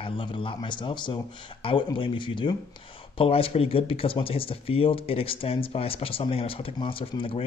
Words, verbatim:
I love it a lot myself, so I wouldn't blame you if you do. Polarize is pretty good because once it hits the field, it extends by special summoning an exotic monster from the grave.